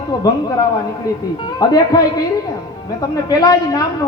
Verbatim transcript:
ભંગ કરાવવા નીકળી હતી. અદેખાઈ કરી ને મેં તમને પેલા જ નામનો